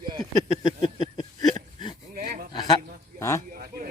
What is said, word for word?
ฮะ